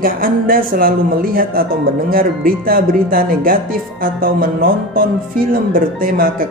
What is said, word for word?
Jika Anda selalu melihat atau mendengar berita-berita negatif atau menonton film bertema kekerasan